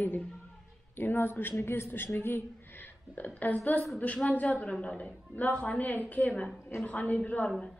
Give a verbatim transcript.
اینو از گشنگی است تشنگی از دوست که دشمن زیاد برم لاله لا خانه کیمه این خانه برارمه